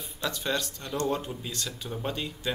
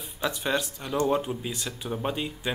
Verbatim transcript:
at first hello world will be set to the body, then